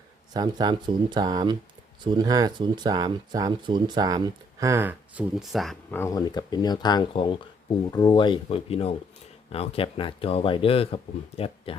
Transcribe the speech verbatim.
สามสามศูนย์สามศูนย์ห้าศูนย์สามสามศูนย์สามห้าศูนย์สามเอาหนี่กับเป็นแนวทางของปู่รวยของพี่น้องเอาแคปหน้าจอไว้เด้อครับผมแอดจะ